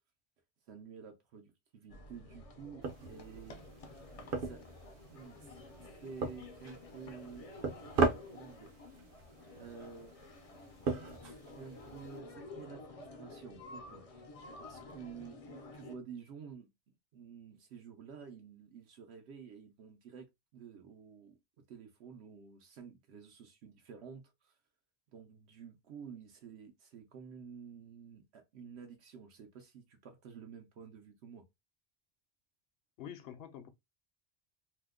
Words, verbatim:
ça nuit à la productivité du coup, et ça fait un peu, euh, ça crée la frustration. Pourquoi? Parce que tu vois des gens, mm, ces jours-là, ils, ils se réveillent et ils vont direct euh, au, au téléphone, aux cinq réseaux sociaux différents. Donc du coup, il- c'est c'est comme une, une addiction. Je sais pas si tu partages le même point de vue que moi. Oui, je comprends ton point.